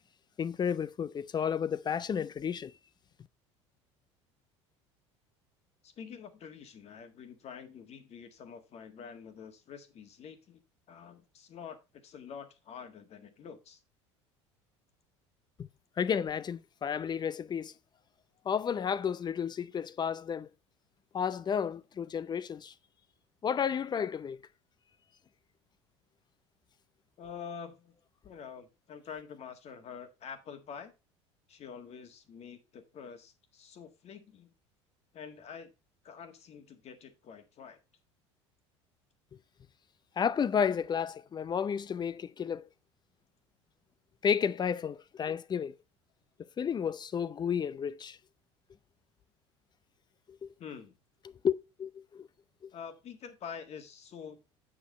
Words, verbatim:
Incredible food. It's all about the passion and tradition. Speaking of tradition, I have been trying to recreate some of my grandmother's recipes lately. Um, it's not, it's a lot harder than it looks. I can imagine family recipes often have those little secrets passed them passed down through generations. What are you trying to make? Uh, you know, I'm trying to master her apple pie. She always make the crust so flaky, and I can't seem to get it quite right. Apple pie is a classic. My mom used to make a killer bacon pie for Thanksgiving. The filling was so gooey and rich. Hmm. Uh, pecan pie is so